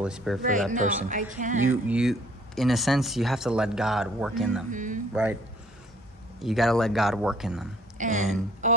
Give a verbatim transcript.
Holy Spirit for right, that no, person. I can't. You, you, in a sense, you have to let God work mm-hmm. in them, right? You got to let God work in them. And, and